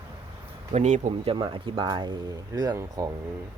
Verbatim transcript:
วันนี้ผมจะมาอธิบายเรื่องของ